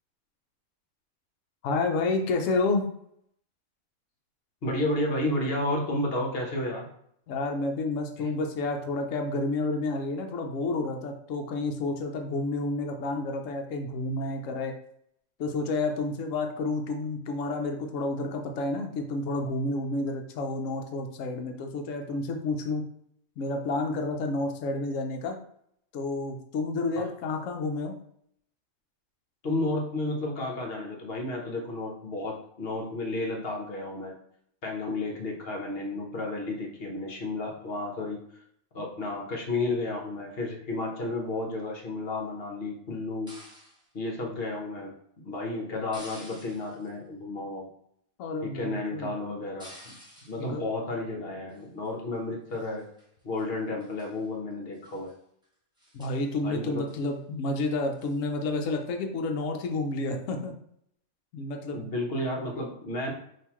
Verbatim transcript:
हाय भाई, कैसे हो? बढ़िया बढ़िया भाई बढ़िया। और तुम बताओ कैसे हो यार। यार मैं भी मस्त हूँ। बस यार थोड़ा क्या, अब गर्मियाँ वर्मियाँ आ गई ना, थोड़ा बोर हो रहा था तो कहीं सोच रहा था, घूमने घूमने का प्लान कर रहा था यार, कहीं घूम आए कराए। तो सोचा यार तुमसे बात करूँ, तुम तुम्हारा मेरे को थोड़ा उधर का पता है ना, कि तुम थोड़ा घूमने घूमने इधर अच्छा हो, नॉर्थ वॉर्थ साइड में। तो सोचा यार तुमसे पूछ लूँ। मेरा प्लान कर रहा था नॉर्थ साइड में जाने का। तो तुम उधर यार हाँ, कहाँ कहाँ घूमे हो? तुम नॉर्थ में मतलब कहाँ कहाँ जाने चाहते हो भाई। मैं तो देखो नॉर्थ बहुत नॉर्थ में लेह लद्दाख गया हूँ मैं। पेंगोंग लेक देखा है मैंने, नुब्रा वैली देखी है मैंने, शिमला वहाँ सॉरी अपना कश्मीर गया हूँ मैं। फिर हिमाचल में बहुत जगह, शिमला मनाली कुल्लू ये सब गया हूँ मैं। भाई केदारनाथ बद्रीनाथ में घुमा हुआ हूँ। और ठीक है, बिल्कुल। नैनीताल वगैरह, मतलब ग- बहुत सारी जगह हैं नॉर्थ में। अमृतसर है, गोल्डन टेम्पल है, वो मैंने देखा हुआ है। भाई तुमने भाई तो मतलब मतलब मजेदार, तुमने मतलब ऐसा लगता है कि पूरा नॉर्थ ही घूम लिया। मतलब। बिल्कुल यार, मतलब मैं